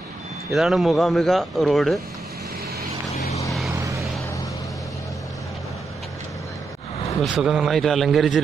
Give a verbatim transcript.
ഇതാണ് മൂകാംബിക റോഡ്. ബസ്സൊക്കെ നന്നായിട്ട് അലങ്കരിച്ച്